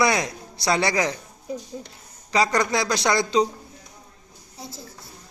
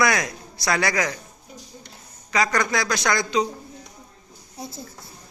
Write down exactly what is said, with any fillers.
नाही साल्या ग का करत नाही अभ्यास शाळेत तू?